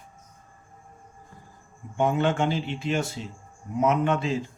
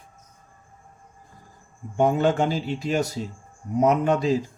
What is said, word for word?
বাংলা গানের ইতিহাসে মান্না দের